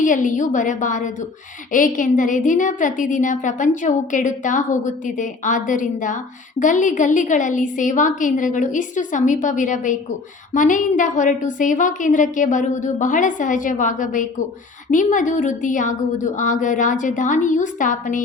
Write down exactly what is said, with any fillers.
ಯಲ್ಲಿಯೂ ಬರಬಾರದು. ಏಕೆಂದರೆ ದಿನ ಪ್ರತಿದಿನ ಪ್ರಪಂಚವು ಕೆಡುತ್ತಾ ಹೋಗುತ್ತಿದೆ. ಆದ್ದರಿಂದ ಗಲ್ಲಿ ಗಲ್ಲಿಗಳಲ್ಲಿ ಸೇವಾ ಕೇಂದ್ರಗಳು ಇಷ್ಟು ಸಮೀಪವಿರಬೇಕು. ಮನೆಯಿಂದ ಹೊರಟು ಸೇವಾ ಕೇಂದ್ರಕ್ಕೆ ಬರುವುದು ಬಹಳ ಸಹಜವಾಗಬೇಕು. ನಿಮ್ಮದು ವೃದ್ಧಿಯಾಗುವುದು. ಆಗ ರಾಜಧಾನಿಯು ಸ್ಥಾಪನೆ